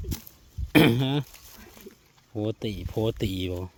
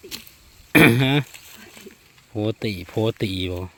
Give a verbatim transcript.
โพตีโพตีบ่